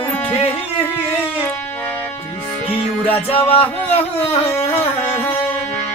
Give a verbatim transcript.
उठे कि उड़ा जावा